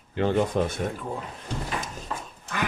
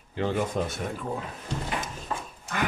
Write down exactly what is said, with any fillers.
You want to go first, yeah? Go on.